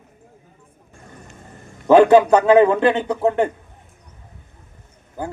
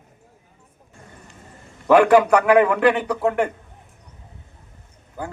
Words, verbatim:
வர்க்கம் தங்களை ஒன்றிணைத்துக் கொண்டு